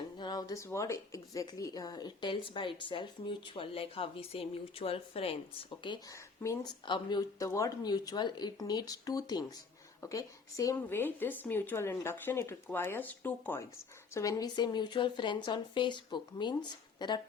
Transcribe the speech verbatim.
Now this word exactly uh, it tells by itself mutual, like how we say mutual friends. Okay, means a mut the word mutual, it needs two things. Okay, same way this mutual induction, it requires two coils. So when we say mutual friends on Facebook, means there are